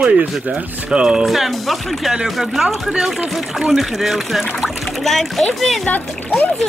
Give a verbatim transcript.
Mooi is het, hè? Zo. Sam, wat vind jij leuk? Het blauwe gedeelte of het groene gedeelte? Maar ik vind dat onze